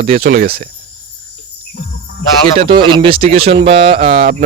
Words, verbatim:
দিয়ে চলে গেছে। এটা তো ইনভেস্টিগেশন বা